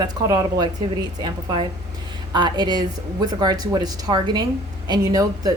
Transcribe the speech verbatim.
That's called audible activity. It's amplified. Uh, it is with regard to what it's targeting, and you know the